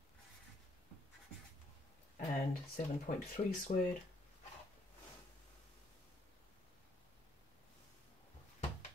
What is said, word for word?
and seven point three squared